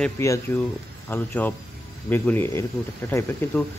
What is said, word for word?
পেঁয়াজু আলু চপ বেগুনি এরকম একটা টাইপের, কিন্তু